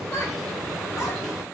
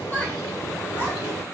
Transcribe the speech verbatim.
(no speech)